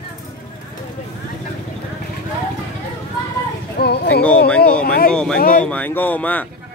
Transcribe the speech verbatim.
Mango, mango, mango, mango, mango, ma.